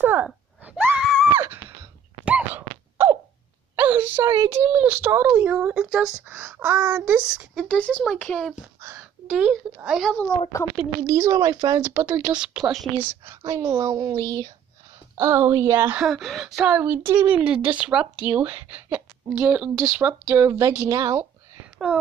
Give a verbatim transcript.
Huh. Ah! Oh, oh, sorry, I didn't mean to startle you. It's just, uh, this, this is my cave. These, I have a lot of company. These are my friends, but they're just plushies. I'm lonely. Oh yeah. Sorry, we didn't mean to disrupt you. Your disrupt your vegging out.